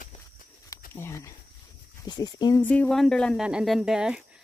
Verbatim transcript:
Ayan. This is in the Wonderland land, and then there